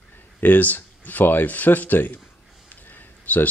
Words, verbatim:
is five fifty. So